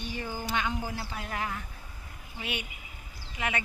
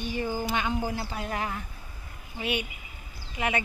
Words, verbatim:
Medyo maambo na pala. Wait, lalagay